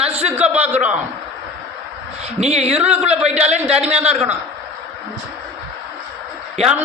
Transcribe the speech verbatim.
நசுக்க பார்க்குறோம். நீங்கள் இருளுக்குள்ளே போயிட்டாலே தனிமையாக தான் இருக்கணும்.